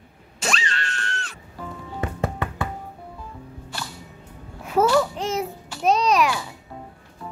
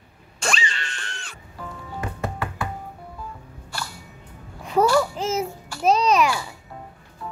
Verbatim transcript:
Who is there?